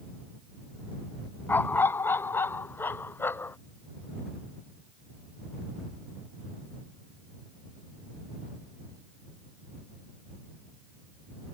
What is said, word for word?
(no speech)